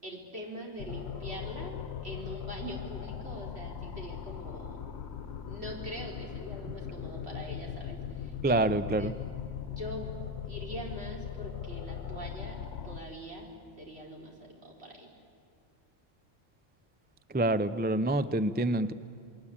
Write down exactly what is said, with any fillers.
el tema de limpiarla en un baño público, o sea, sí sería como, no creo que sería lo más cómodo para ella, ¿sabes? Claro, Entonces, claro. yo iría más porque la toalla todavía sería lo más adecuado para ella. Claro, claro, no, te entiendo.